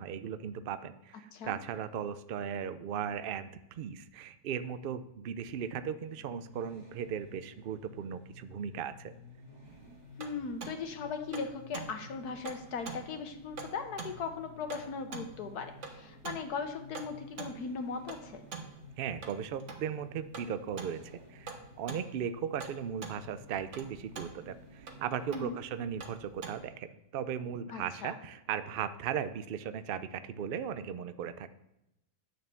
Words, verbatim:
এগুলো কিন্তু পাবেন। আচ্ছা। তাছাড়া টলস্টয়ের 'ওয়ার অ্যান্ড পিস' এর মতো বিদেশি লেখাতেও কিন্তু সংস্করণ ভেদের বেশ গুরুত্বপূর্ণ কিছু ভূমিকা আছে। হুম, তো এই যে সবাই কি লেখকের আসল ভাষার স্টাইলটাকেই বেশি গুরুত্ব দেয় নাকি কখনো প্রকাশনার গুরুত্বও বাড়ে? মানে গবেষকদের মধ্যে কি কোনো ভিন্ন মত আছে? হ্যাঁ, গবেষকদের মধ্যে বিতর্ক রয়েছে। অনেক লেখক আসলে মূল ভাষার স্টাইলকেই বেশি গুরুত্ব দেন। আবার কেউ হুম। প্রকাশনার নির্ভরযোগ্যতাও দেখেন। তবে মূল আচ্ছা। ভাষা আর ভাবধারার বিশ্লেষণের চাবিকাঠি বলে অনেকে মনে করে থাকেন।